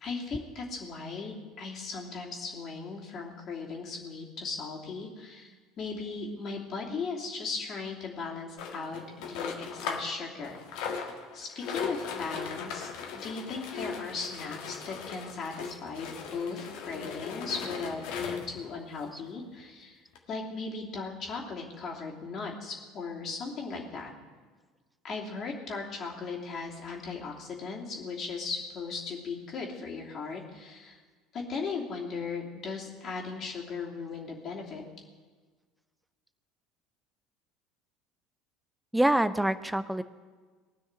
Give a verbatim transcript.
I think that's why I sometimes swing from craving sweet to salty. Maybe my body is just trying to balance out the excess sugar. Speaking of balance, do you think there are snacks that can satisfy both cravings without being too unhealthy? Like maybe dark chocolate covered nuts or something like that. I've heard dark chocolate has antioxidants, which is supposed to be good for your heart. But then I wonder, does adding sugar ruin the benefit? Yeah, dark chocolate